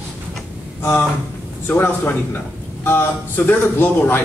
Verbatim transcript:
Um, so what else do I need to know? Uh, so they're the global rights.